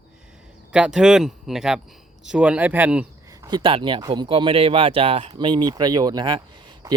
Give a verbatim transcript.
กระเทินนะครับส่วนไอ้แผ่นที่ตัดเนี่ยผมก็ไม่ได้ว่าจะไม่มีประโยชน์นะฮะ